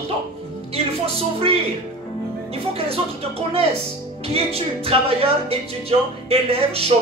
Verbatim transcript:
Il faut s'ouvrir. Il faut que les autres te connaissent. Qui es-tu? Travailleur, étudiant, élève, chômeur.